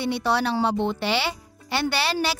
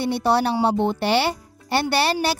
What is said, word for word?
ito ng mabuti. And then next